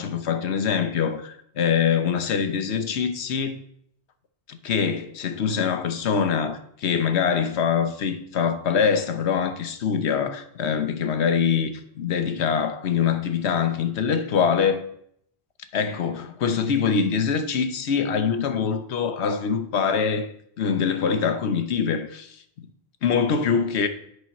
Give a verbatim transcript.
per farti un esempio, eh, una serie di esercizi che se tu sei una persona che magari fa, fi- fa palestra, però anche studia, eh, che magari dedica quindi un'attività anche intellettuale, ecco, questo tipo di, di esercizi aiuta molto a sviluppare eh, delle qualità cognitive, molto più che